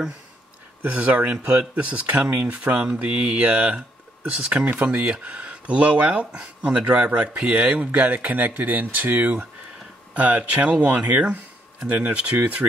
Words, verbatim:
This is our input. This is coming from the uh, this is coming from the, the low out on the Drive Rack P A. We've got it connected into uh, channel one here, and then there's two, three.